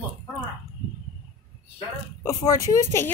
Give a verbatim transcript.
Before Tuesday, you